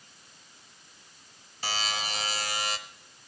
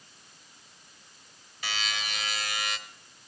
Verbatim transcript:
(no speech)